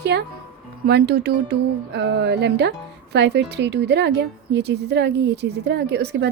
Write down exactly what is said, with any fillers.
क्या one two to to lambda five eight three to इधर आ गया, ये चीज़ इधर आ गई, ये चीज़ इधर आ गई। उसके बाद